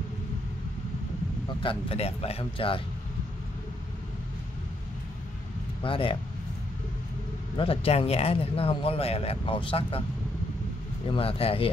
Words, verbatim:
ก็กันไปแดกไปห้ามใจmá đẹp, rất là trang nhã nha, nó không có lòe loẹt màu sắc đâu, nhưng mà thể hiện